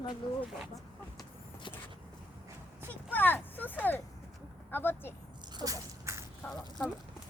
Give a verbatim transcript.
나 누워봐봐. 치과 수술. 아버지. 가봐. 가봐. 가봐.